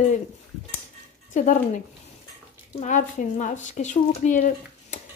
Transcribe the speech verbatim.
تيضرني ما عارفين ما عرفتش كيشوك ليا